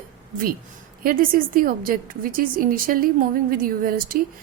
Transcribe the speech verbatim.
V. Here this is the object which is initially moving with u velocity